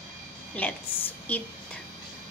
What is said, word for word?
Let's eat